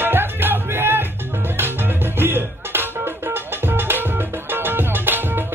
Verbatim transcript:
Let's go, man! Yeah.